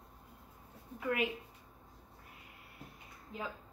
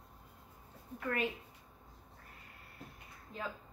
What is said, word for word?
Great. Yep.